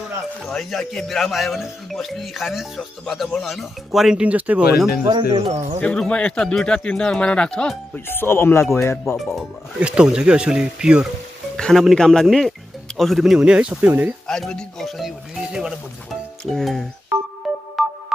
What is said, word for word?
quarantine जस्तै भयो एक रुममा यस्ता दुईटा तीनटा माना राख्छ सब अम्लाको हो यार बाबा यस्तो हुन्छ कि यसले प्योर खाना पनि काम लाग्ने औषधि पनि हुने है सबै हुने के आयुर्वेदिक औषधि हुने यसैबाट बुझ्नु पर्यो ए